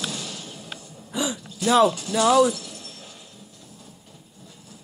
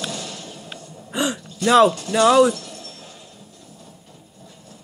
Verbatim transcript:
No, no.